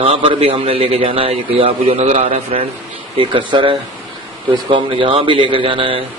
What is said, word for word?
यहाँ पर भी हमने लेके जाना है कि आपको जो नजर आ रहा है फ्रेंड्स, ये कसर है, तो इसको हमने यहाँ भी लेकर जाना है।